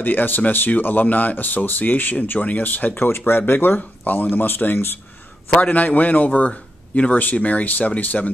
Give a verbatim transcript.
The S M S U Alumni Association. Joining us, head coach Brad Bigler, following the Mustangs' Friday night win over University of Mary seventy-seven